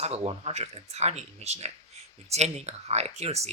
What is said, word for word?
have a one hundred tiny ImageNet, maintaining a high accuracy